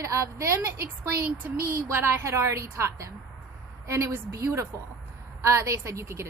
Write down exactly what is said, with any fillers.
of them explaining to me what I had already taught them. And it was beautiful. Uh, they said you could get a